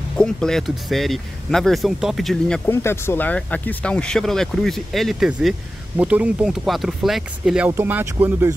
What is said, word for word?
completo de série, na versão top de linha com teto solar. Aqui está um Chevrolet Cruze L T Z, motor um ponto quatro flex, ele é automático, ano dois mil